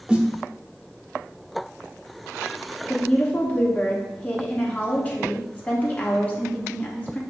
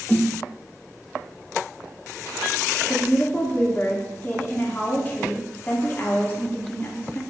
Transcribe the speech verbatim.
The beautiful bluebird hid in a hollow tree spent the hours in thinking of his princess.